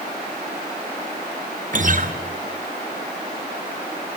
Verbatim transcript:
(no speech)